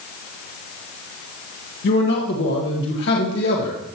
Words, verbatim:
You are not the one and you haven't the other.